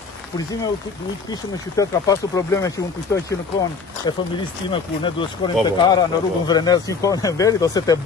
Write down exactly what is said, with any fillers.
Por cima, o que me chuta capaz do problema é que um pitor que não com a família estima com né duas cores de cara, não rugam veneno assim com o velho, você tem